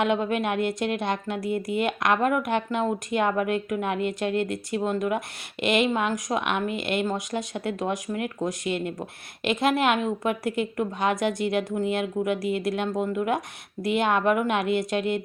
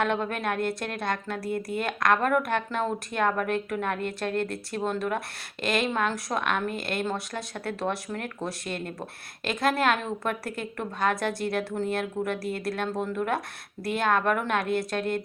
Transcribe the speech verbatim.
ভালোভাবে নাড়িয়ে চাড়িয়ে ঢাকনা দিয়ে দিয়ে আবারও ঢাকনা উঠিয়ে আবারও একটু নাড়িয়ে চাড়িয়ে দিচ্ছি বন্ধুরা। এই মাংস আমি এই মশলার সাথে দশ মিনিট কষিয়ে নেব। এখানে আমি উপর থেকে একটু ভাজা জিরা ধনিয়ার গুঁড়া দিয়ে দিলাম বন্ধুরা, দিয়ে আবারও নাড়িয়ে চাড়িয়ে